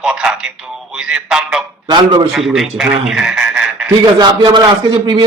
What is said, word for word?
কথা, কিন্তু ওই যে তাণ্ডব তাণ্ডবের শুরু হয়েছে। হ্যাঁ হ্যাঁ ঠিক আছে, আপনি আমার আজকে যে প্রিমিয়ার